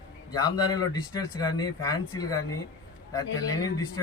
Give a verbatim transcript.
జామ్దానిలో digitals కానీ, ఫ్యాన్సీలు కానీ, లేకపోతే లెనిన్ డిజిటల్